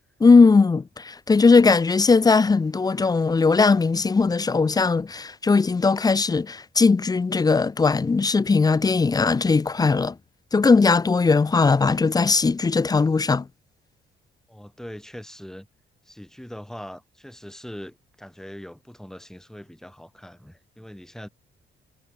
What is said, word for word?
嗯，对，就是感觉现在很多这种流量明星或者是偶像就已经都开始进军这个短视频啊、电影啊这一块了，就更加多元化了吧？就在喜剧这条路上。哦，对，确实，喜剧的话，确实是感觉有不同的形式会比较好看，因为你现在